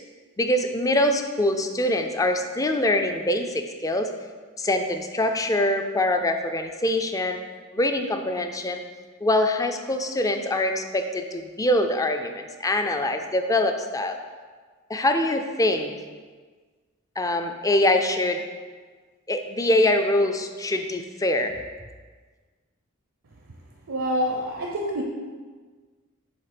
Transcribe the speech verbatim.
because middle school students are still learning basic skills, sentence structure, paragraph organization, reading comprehension, while high school students are expected to build arguments, analyze, develop style. How do you think um, A I should, eh, the A I rules should differ? Well, I think